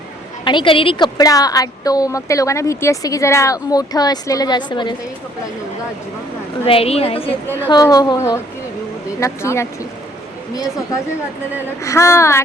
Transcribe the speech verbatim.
आणि कधीतरी कपडा आटो, मग त्या लोकांना भीती असते की जरा मोठं असलेलं जास्त बरं. Very nice. हो हो हो हो नक्की नक्की. मी स्वतःचे घातलेले. हां